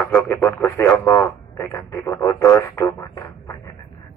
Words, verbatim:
makhlukipun Gusti Allah ingkang dipun utus dumateng panjenengan.